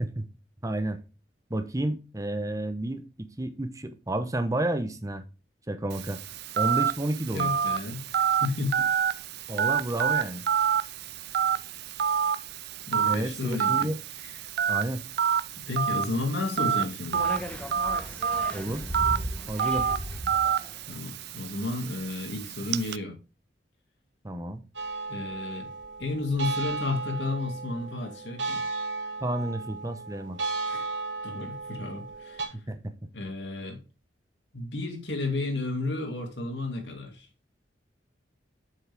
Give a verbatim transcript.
Aynen. Bakayım. Ee, bir, iki, üç. Abi sen bayağı iyisin ha. Şaka maka. on beş mi on iki de olur. Yok yani. Valla bravo yani. Evet. Şimdi... Aynen. Peki o zaman ben soracağım şimdi. Olur. Hazırım. Tamam. O zaman e, ilk sorum geliyor. Tamam. E, en uzun süre tahta kalan Osmanlı padişahı kim? Kanuni Sultan Süleyman. Doğru, bravo. e, bir kelebeğin ömrü ortalama ne kadar?